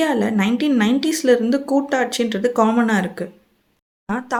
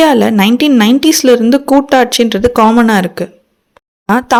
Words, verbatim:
இந்தியாவில் நைன்டீன் நைன்டிஸ்ல இருந்து கூட்டாட்சின்றது காமனாக இருக்குது.